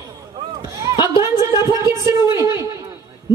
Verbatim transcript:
Aghan sa dapat kitsunuwi.